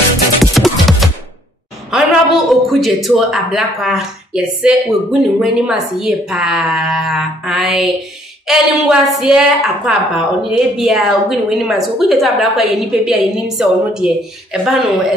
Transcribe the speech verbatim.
Honorable Okujeto Ablakwa, yes, say we guni weni masi pa. I any was ye a papa on the bia, guni weni masi. Okujeto Ablakwa, ye ni pepe, ye nimse or no dear, a bano.